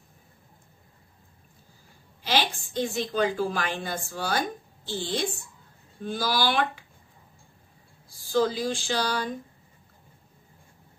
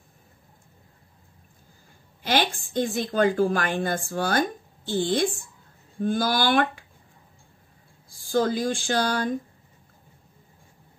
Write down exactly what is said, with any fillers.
x is equal to minus one is not solution